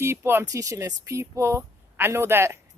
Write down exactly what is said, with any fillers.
people. I'm teaching as people. I know that